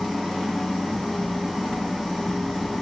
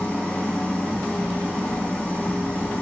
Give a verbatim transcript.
(no speech)